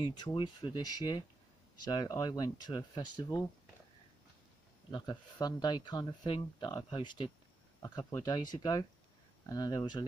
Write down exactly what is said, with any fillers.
new toys for this year, so I went to a festival, like a fun day kind of thing that I posted a couple of days ago, and then there was a